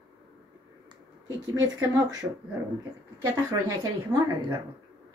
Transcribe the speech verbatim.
Hiki mietkä maksu, Keta hronia keli hmona,